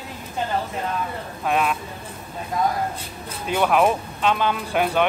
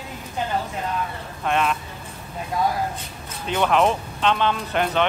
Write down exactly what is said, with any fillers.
呢啲真係好食啦。係啊，吊口啱啱上水。